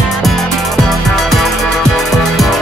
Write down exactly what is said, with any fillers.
(no speech)